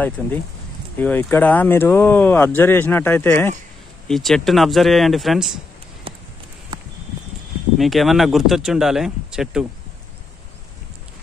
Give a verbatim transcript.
అవుతుంది. ఇగో ఇక్కడ మీరు అబ్జర్వ్ చేసినట్టయితే ఈ చెట్టును అబ్జర్వ్ చేయండి ఫ్రెండ్స్. మీకు ఏమన్నా గుర్తొచ్చి ఉండాలి చెట్టు.